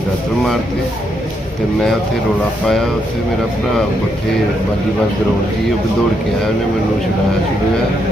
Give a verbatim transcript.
ਦਾਤਰ ਮਾਰਤੇ ਤੇ ਮੈਂ ਉੱਥੇ ਰੌਲਾ ਪਾਇਆ। ਉੱਥੇ ਮੇਰਾ ਭਰਾ ਉੱਥੇ ਵਾਲੀਬਾਲ ਗਰਾਊਂਡ ਸੀ, ਉਹ ਦੌੜ ਕੇ ਆਇਆ, ਉਹਨੇ ਮੈਨੂੰ ਛੁਡਾਇਆ ਛੁਡਾਇਆ